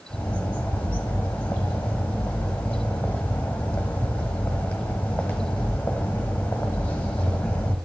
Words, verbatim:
(no speech)